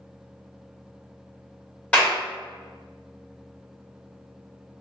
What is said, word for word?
(no speech)